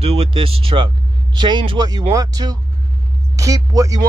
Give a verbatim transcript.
do with this truck. Change what you want to, keep what you want.